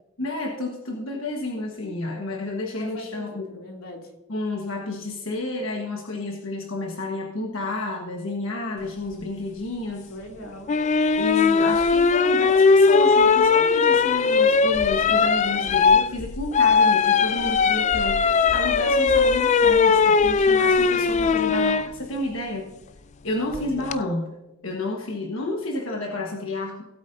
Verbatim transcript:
Né, tudo, tudo bebezinho, assim. Ah, mas eu deixei no Faz chão sentido, é verdade. uns lápis de cera e umas coisinhas para eles começarem a pintar, desenhar, deixei uns brinquedinhos. Legal. E acho que foram dez pessoas só, foi somente assim os, os, os amiguinhos dele. Eu fiz aqui em casa mesmo. Todo mundo queria que eu alugasse um salão de festa, que eu chamasse uma pessoa para fazer balão. Pra você ter uma ideia, eu não fiz balão. Eu não fiz, não fiz aquela decoração, aquele arco